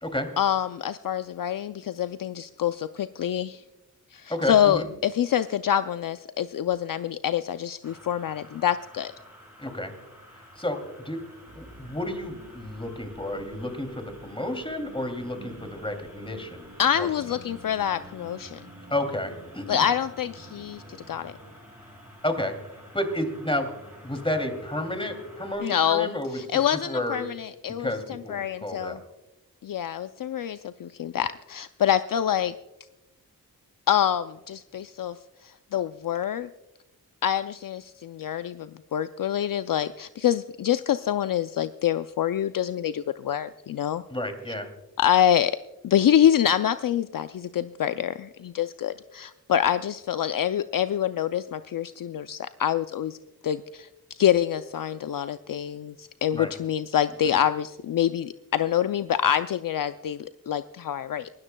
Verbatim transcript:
Okay. um, as far as the writing because everything just goes so quickly. Okay. So Mhm. if he says good job on this, it's, it wasn't that many edits. I just reformatted. That's good. Okay. So, do what are you looking for? Are you looking for the promotion or are you looking for the recognition I was looking ultimately? for that promotion, Okay. but I don't think he should have got it. Okay. But it now was that a permanent promotion for him No, or was it it just wasn't a temporary permanent. It was because people were temporary called until out? yeah, it was temporary until people came back. But I feel like um just based off the work, I understand it's seniority, but work related, like because just because someone is like there before you doesn't mean they do good work, you know. Right, yeah. I but he he's an, I'm not saying he's bad. He's a good writer and he does good. But I just felt like every everyone noticed, my peers too noticed that I was always like getting assigned a lot of things, and which Right. means like they obviously maybe I don't know what I mean, but I'm taking it as they like how I write.